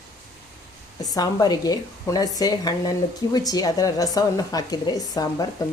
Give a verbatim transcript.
ಸಾಂಬಾರಿಗೆ ಹುಣಸೆ ಹಣ್ಣನ್ನು ಕಿವುಚಿ ಅದರ ರಸವನ್ನು ಹಾಕಿದರೆ ಸಾಂಬಾರು ತುಂಬ